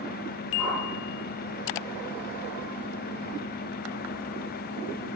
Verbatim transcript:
(no speech)